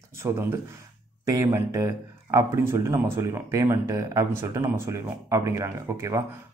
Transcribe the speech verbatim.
So அது வந்து payment அப்படின்னு சொல்லிட்டு நம்ம சொல்லிடுவோம் பேமெண்ட்டு அப்படின்னு சொல்லிட்டு நம்ம சொல்லிடுவோம் அப்படிங்கிறாங்க. ஓகேவா?